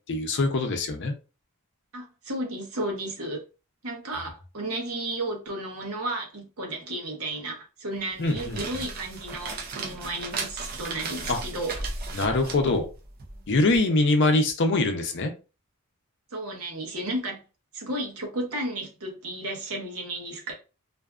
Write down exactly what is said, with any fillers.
ていう、そういうことですよね？あ、そうですそうです。なんか、あ、同じ用途のものはいっこだけみたいな、そんなうんうん。ゆゆるいミニマリストなんですあ、けど。なるほど。ゆるいミニマリストもいるんですね。そうなんですよ。なんか、すごい極端な人っていらっしゃるじゃないですか。